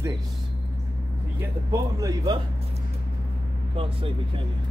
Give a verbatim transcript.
this. You get the bottom lever, can't see me, can you?